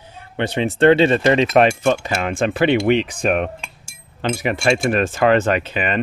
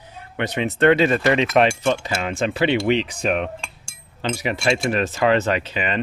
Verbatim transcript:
which means thirty to thirty-five foot-pounds. I'm pretty weak, so I'm just going to tighten it as hard as I can.